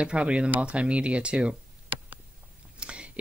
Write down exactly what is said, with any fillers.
probably in the multimedia too.